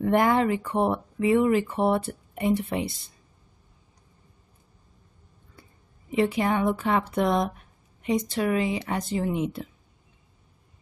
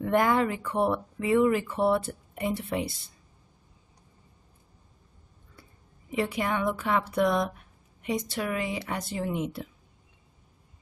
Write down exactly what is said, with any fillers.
via record, view record interface. You can look up the history as you need.